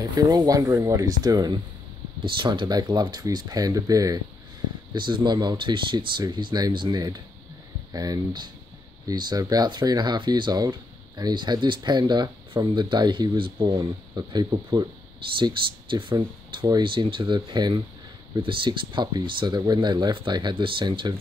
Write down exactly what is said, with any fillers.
If you're all wondering what he's doing, he's trying to make love to his panda bear. This is my Maltese Shih Tzu. His name's Ned, and he's about three and a half years old, and he's had this panda from the day he was born. The people put six different toys into the pen with the six puppies, so that when they left they had the scent of